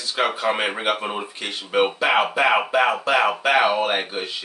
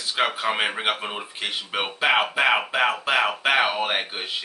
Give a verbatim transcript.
Subscribe, comment, ring up my notification bell. Bow, bow, bow, bow, bow. All that good shit.